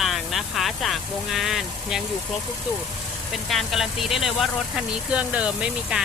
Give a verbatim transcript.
ต่างนะคะจากโรงงานยังอยู่ครบทุกจุดเป็นการการันตีได้เลยว่ารถคันนี้เครื่องเดิมไม่มีการ